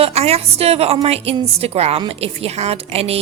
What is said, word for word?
I asked over on my Instagram if you had any